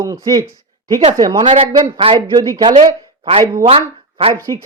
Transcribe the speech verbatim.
Six. ঠিক আছে, মনে রাখবেন ফাইভ যদি খেলে ফাইভ ওয়ান ফাইভ সিক্স